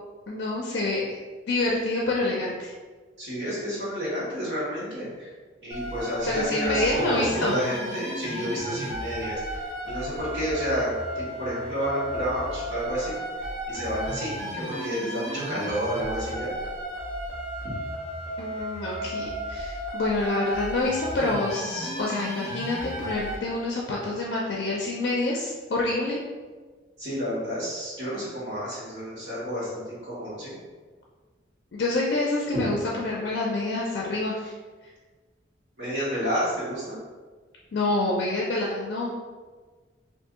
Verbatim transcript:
No, se ve divertido pero elegante. Sí, es que son elegantes realmente. Y pues al Pero ser sin así medias no he como visto. prudente, sí, yo he visto sin medias. Y no sé por qué, o sea, tipo, por ejemplo, van a un brunch o algo así, y se van así, que porque les da mucho calor, algo así ya. Mm, ok. Bueno, la verdad no he visto, pero, s- o sea, imagínate ponerte unos zapatos de material sin medias. Horrible. Sí, la verdad es, yo no sé cómo hacen, eso es algo bastante incómodo, sí. Yo soy de esas que me gusta ponerme las medias hasta arriba. ¿Medias veladas te gustan? No, medias veladas, no.